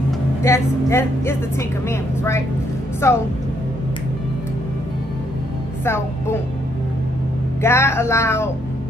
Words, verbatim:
That's that is the Ten Commandments, right? So, so boom. God allowed